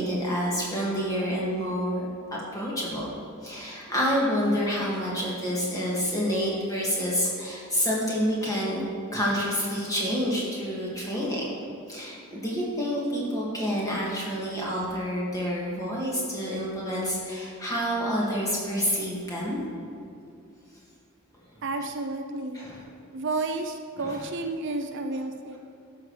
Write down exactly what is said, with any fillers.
It as friendlier and more approachable. I wonder how much of this is innate versus something we can consciously change through training. Do you think people can actually alter their voice to influence how others perceive them? Absolutely. Voice coaching is a real thing.